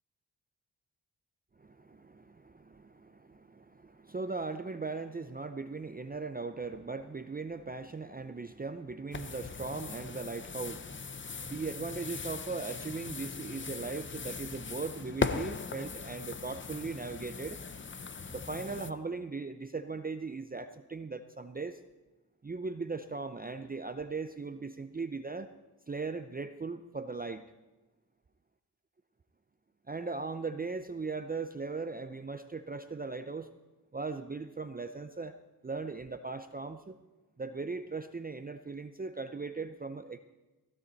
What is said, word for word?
So the ultimate balance is not between inner and outer, but between a passion and wisdom, between the storm and the lighthouse. The advantages of uh, achieving this is a life that is both vividly felt and thoughtfully navigated. The final humbling di- disadvantage is accepting that some days you will be the storm and the other days you will be simply be the slayer grateful for the light. And on the days we are the slaver and we must trust the lighthouse was built from lessons uh, learned in the past storms. That very trust in inner feelings uh, cultivated from